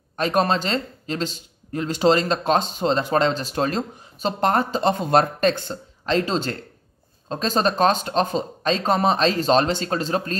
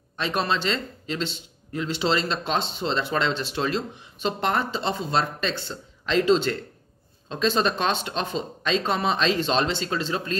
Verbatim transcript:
I comma j, you'll be you'll be storing the cost. So that's what I just told you. So path of vertex I to j. Okay, so the cost of I comma I is always equal to zero. Please